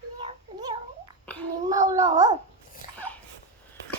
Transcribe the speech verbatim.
màu lỗ